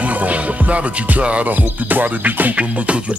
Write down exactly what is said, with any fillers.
Now that you're tired, I hope your body be cooping because we